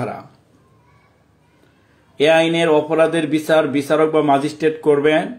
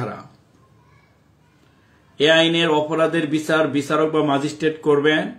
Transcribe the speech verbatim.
এ আইনের অপরাধের বিচার বিচারক বা ম্যাজিস্ট্রেট করবেন।